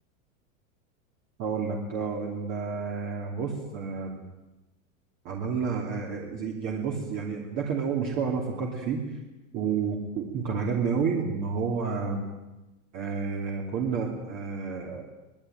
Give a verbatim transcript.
هقول لك اه ال- بص عملنا آه، زي يعني بص يعني ده كان اول مشروع انا فكرت فيه، و- وكان عجبني قوي ان هو آه، كنا آه،